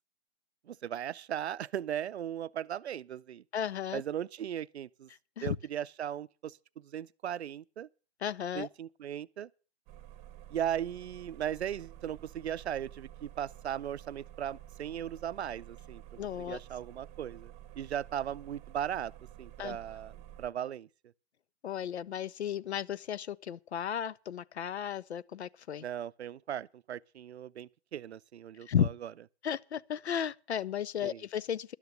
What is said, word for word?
Você vai achar, né, um apartamento, assim. Aham. Mas eu não tinha quinhentos, eu queria achar um que fosse tipo duzentos e quarenta, Aham. duzentos e cinquenta, e aí mas é isso, eu não consegui achar, eu tive que passar meu orçamento pra cem euros a mais, assim, pra eu conseguir achar Nossa. alguma coisa. E já estava muito barato, assim, Hã. pra pra Valência. Olha, mas e mas você achou o quê? Um quarto, uma casa, como é que foi? Não, foi um quarto, um quartinho bem pequeno, assim, onde eu tô agora. É, mas, eh, e Sim. você divi